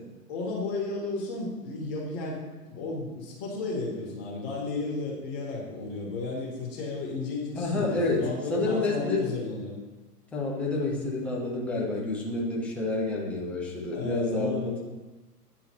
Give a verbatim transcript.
Ona boyayalıyorsun. Ya- Yani o spatula ile yapıyorsun abi. Daha layer'lı yarak oluyor. Böyle hani fırçaya ince ince Aha, sürüyorsun. evet. Daha böyle Sanırım ne, katmanlı ne, güzel oluyor. tamam, ne demek istediğini anladım galiba. Gözümün önüne bir şeyler gelmeye başladı. Evet, Biraz daha anlat. onu